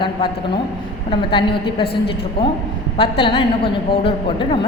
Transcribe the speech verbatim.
பார்த்துக்கணும். நம்ம தண்ணி ஊற்றி பிசைஞ்சிட்ருக்கோம். பத்தலைன்னா இன்னும் கொஞ்சம் பவுடர் போட்டு நம்ம